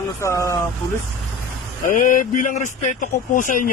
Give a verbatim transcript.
Ano sa pulis? Eh, bilang respeto ko po sa inyo,